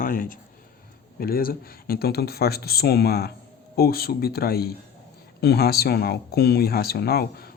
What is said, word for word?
tá, gente? Beleza? Então, tanto faz tu somar ou subtrair um racional com um irracional,